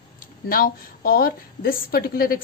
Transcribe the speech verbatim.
Now, or this particular